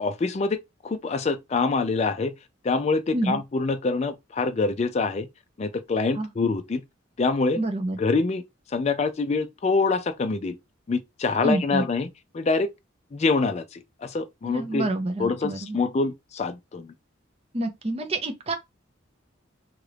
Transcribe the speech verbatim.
ऑफिसमध्ये खूप असं काम आलेलं आहे. त्यामुळे ते हं. काम पूर्ण करणं फार गरजेचं आहे. नाहीतर क्लायंट हां. दूर होतील. त्यामुळे बरोबर. घरी मी संध्याकाळची वेळ थोडासा कमी देईल. मी चहाला हं, येणार हं. नाही. मी डायरेक्ट जेवणालाच येईल. असं म्हणून ते बरोबर. थोडंसं अगदी बरोबर. समतोल साधतो मी. नक्की. म्हणजे इतका